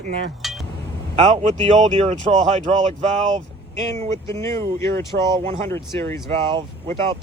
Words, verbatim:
in there. Out with the old Iritrol hydraulic valve, in with the new Iritrol one hundred series valve without